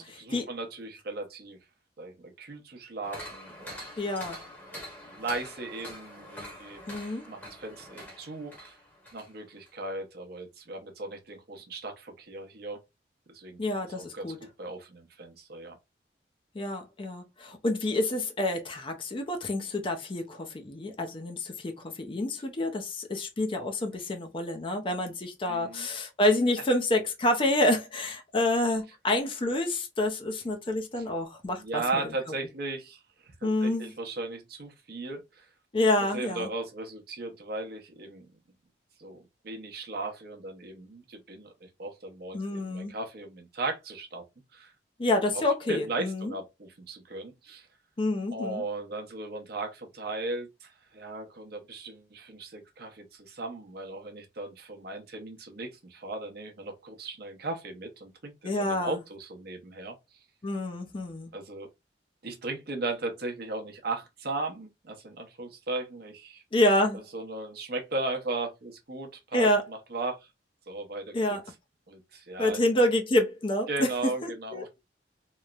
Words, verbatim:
versucht man Wie natürlich relativ, sage ich mal, kühl zu schlafen und Ja. leise eben. Wir gehen Mhm. machen das Fenster eben zu nach Möglichkeit, aber jetzt wir haben jetzt auch nicht den großen Stadtverkehr hier, deswegen geht Ja, das das auch ist ganz gut. gut bei offenem Fenster, ja. Ja, ja. Und wie ist es, äh, tagsüber? Trinkst du da viel Koffein? Also, nimmst du viel Koffein zu dir? Das es spielt ja auch so 'n bisschen 'ne Rolle, ne? Wenn man sich da, Mhm. weiß ich nicht, fünf, sechs Kaffee, äh, einflößt, das ist natürlich dann auch macht was mit Ja, dem Körper. tatsächlich tatsächlich Mhm. wahrscheinlich zu viel, was Ja, eben ja. daraus resultiert, weil ich eben so wenig schlafe und dann eben müde bin und ich brauche dann morgens eben meinen Mhm. Kaffee, um den Tag zu starten, Ja, das ist ja auch okay. Leistung Mhm. abrufen zu können. Mhm, mhm. Und dann so über 'n Tag verteilt, ja, kommen da bestimmt fünf, sechs Kaffee zusammen, weil auch wenn ich dann von meinem Termin zum nächsten fahre, dann nehme ich mir noch kurz schnell 'n Kaffee mit und trinke den dann im Ja. Auto so nebenher. Mhm, mhm. Also, ich trinke den dann tatsächlich auch nicht achtsam, also, in Anführungszeichen. Ich Ja. sondern es schmeckt dann einfach, ist gut, passt, Ja. macht wach, so, weiter Ja. geht's. Und Wird ja, hintergekippt, ne? genau, genau.